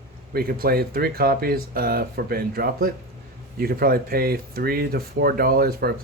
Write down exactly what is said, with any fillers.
We could play three copies uh, Forbidden Droplet. You could probably pay three to four dollars for a